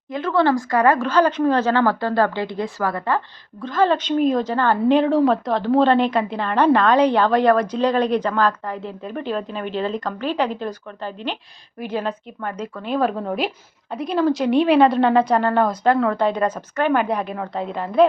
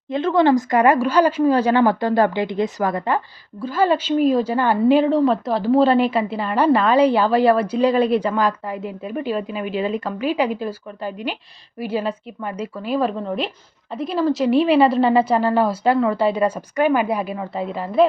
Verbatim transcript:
ಎಲ್ರಿಗೂ ನಮಸ್ಕಾರ. ಗೃಹಲಕ್ಷ್ಮಿ ಯೋಜನಾ ಮತ್ತೊಂದು ಅಪ್ಡೇಟಿಗೆ ಸ್ವಾಗತ. ಗೃಹಲಕ್ಷ್ಮಿ ಯೋಜನಾ ಹನ್ನೆರಡು ಮತ್ತು ಹದಿಮೂರನೇ ಕಂತಿನ ಹಣ ನಾಳೆ ಯಾವ ಯಾವ ಜಿಲ್ಲೆಗಳಿಗೆ ಜಮಾ ಆಗ್ತಾ ಇದೆ ಅಂತ ಹೇಳ್ಬಿಟ್ಟು ಇವತ್ತಿನ ವಿಡಿಯೋದಲ್ಲಿ ಕಂಪ್ಲೀಟ್ ಆಗಿ ತಿಳಿಸ್ಕೊಡ್ತಾ ಇದ್ದೀನಿ. ವಿಡಿಯೋನ ಸ್ಕಿಪ್ ಮಾಡದೆ ಕೊನೆಯವರೆಗೂ ನೋಡಿ. ಅದಕ್ಕಿಂತ ಮುಂಚೆ ನೀವೇನಾದರೂ ನನ್ನ ಚಾನಲ್ನ ಹೊಸದಾಗಿ ನೋಡ್ತಾ ಇದ್ದೀರಾ, ಸಬ್ಸ್ಕ್ರೈಬ್ ಮಾಡದೆ ಹಾಗೆ ನೋಡ್ತಾ ಇದ್ದೀರಾ ಅಂದರೆ